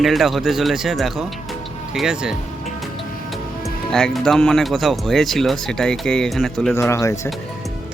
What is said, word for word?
প্যান্ডেলটা হতে চলেছে দেখো, ঠিক আছে, একদম মানে কোথাও হয়েছিল সেটাইকেই এখানে তুলে ধরা হয়েছে।